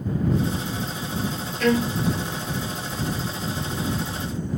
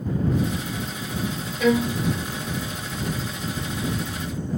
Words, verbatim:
Mm.